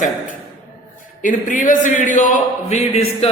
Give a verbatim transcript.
In previous video, we discussed